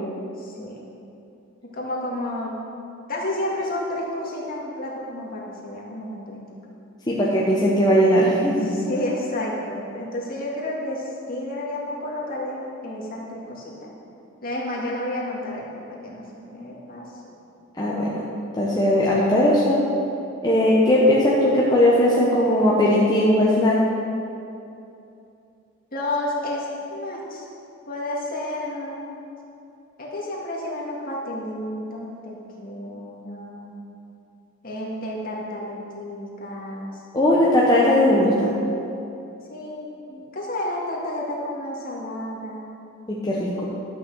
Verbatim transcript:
Sí. Es como, como, casi siempre son tres cositas en un plato como para que se vea como muy turístico. Sí, porque dicen que va a llenar. Sí, exacto. Entonces yo creo que sí deberíamos colocarle esas tres cositas. Además, yo le voy a anotar aquí para que no se me pase. Ah, bueno. Entonces, anota eso. Eh, ¿qué piensas tú que podría ofrecer como aperitivo o snack? Los snacks puede ser, mm, es que siempre se ven los pastelitos de crema, este, tartaleticas. Uh, las tartaletas me gustan. Sí, ¿qué se ve la tartaleta con una ensalada? Uy, qué rico.